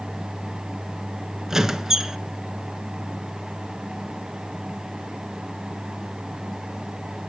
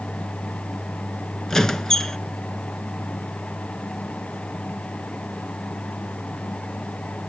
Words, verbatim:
(no speech)